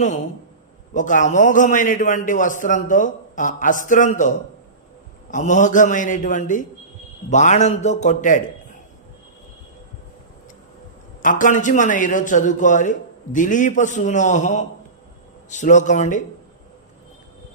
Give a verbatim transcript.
ఒక అమోఘమైనటువంటి వస్త్రంతో ఆ అస్త్రంతో అమోఘమైనటువంటి బాణంతో కొట్టాడు. అక్కడి నుంచి మనం ఈరోజు చదువుకోవాలి. దిలీప సూనోహ శ్లోకం అండి.